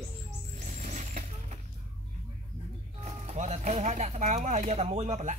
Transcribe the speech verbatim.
Còn là thơ hai đặt bao mà giờ tầm môi mà phải lại